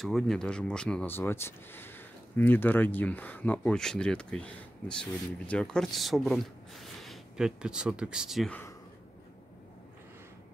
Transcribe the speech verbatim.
Сегодня даже можно назвать недорогим, на очень редкой на сегодня видеокарте собран пять тысяч пятьсот икс ти.